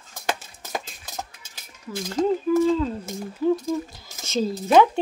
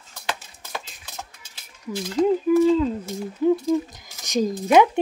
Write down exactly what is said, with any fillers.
সেই রাতে